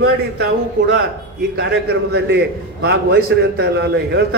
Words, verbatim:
ಮಾಡಿ ತಾವು ಕೂಡ ಈ ಕಾರ್ಯಕ್ರಮದಲ್ಲಿ ಭಾಗವಹಿಸ್ರಿ ಅಂತ ನಾನು ಹೇಳ್ತಾ